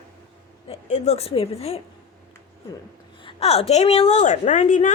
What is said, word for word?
It looks weird with hair. Hmm. Oh, Damian Lillard, ninety-nine.